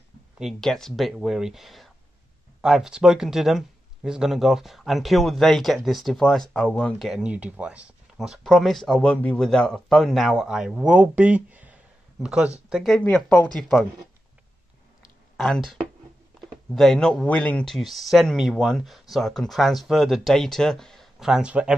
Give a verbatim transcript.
It gets a bit weary. I've spoken to them. It's going to go off. Until they get this device, I won't get a new device. I promise I won't be without a phone. Now I will be. Because they gave me a faulty phone. And they're not willing to send me one so I can transfer the data, transfer everything.